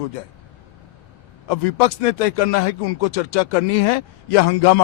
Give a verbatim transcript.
हो जाए। अब विपक्ष ने तय करना है कि उनको चर्चा करनी है या हंगामा